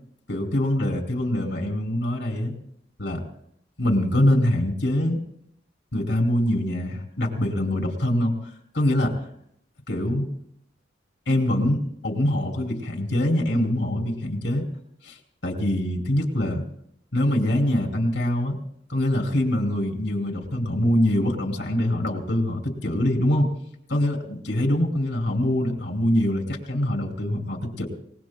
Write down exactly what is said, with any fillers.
Kiểu cái vấn đề cái vấn đề mà em muốn nói đây á, là mình có nên hạn chế người ta mua nhiều nhà, đặc biệt là người độc thân không? Có nghĩa là kiểu em vẫn ủng hộ cái việc hạn chế nha, em ủng hộ cái việc hạn chế. Tại vì thứ nhất là nếu mà giá nhà tăng cao á, có nghĩa là khi mà người nhiều người độc thân họ mua nhiều bất động sản để họ đầu tư, họ tích trữ đi, đúng không? Có nghĩa là chị thấy đúng không? Có nghĩa là họ mua họ mua nhiều là chắc chắn họ đầu tư hoặc họ tích trữ.